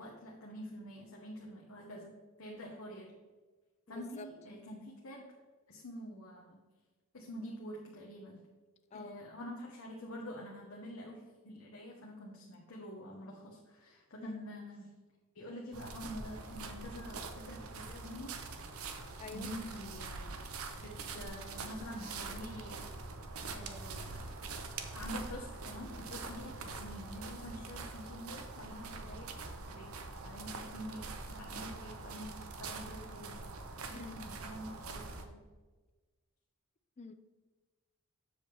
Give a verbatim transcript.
وقت لأ تمانين في المِيّة سبعين في المِيّة وهكذا، فيبدأ الحوار يقل. فأنتِ بالضبط. آآ كان في كتاب اسمه اسمه deep work تقريبًا، آه. آآ هو أنا ما اضحكش عليكِ برضه أنا بامِل أوي في القراية، فأنا كنت سمعت له ملخص، فكان بيقول لِك إيه بقى كذا أيوه. بت مثلًا بتعملي آآ عندِك task تمام، الtask دي يعني مثلًا الشغل خمسين دقيقة على عشر دقايق break بعدين تعملي break بعدين تعملي break إمم.